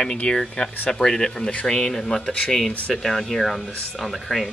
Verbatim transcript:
timing gear, separated it from the train, and let the chain sit down here on this on the crane.